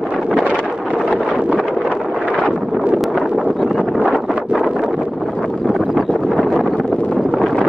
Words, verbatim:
(no speech)